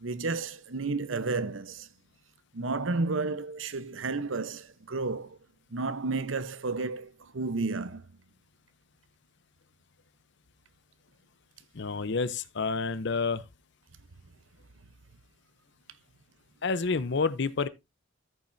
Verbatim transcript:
We just need awareness. Modern world should help us grow, not make us forget who we are. Uh, yes, and uh, as we more deeper